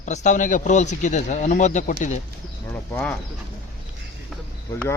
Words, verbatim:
ಪ್ರಸ್ತಾವನೆಗೆ ಅಪ್ರೂವಲ್ ಸಿಕ್ಕಿದೆ ಸರ್, ಅನುಮೋದನೆ ಕೊಟ್ಟಿದೆ ನೋಡಪ್ಪ.